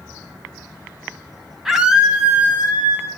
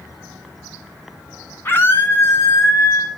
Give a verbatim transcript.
(no speech)